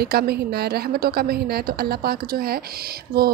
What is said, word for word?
का महीना है, रहमतों का महीना है, तो अल्लाह पाक जो है वो